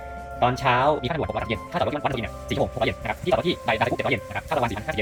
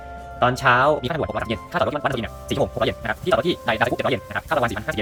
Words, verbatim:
ตอนเช้ามีค่าทางด่วนหกร้อยสามสิบเยนค่าจอดรถวันละเยนเนี่ยสี่ชั่วโมงหกร้อยเยนนะครับที่จอดรถที่ใดดาวไซคุเจ็ดร้อยเยนนะครับค่าระวางสี่พันห้าสิบ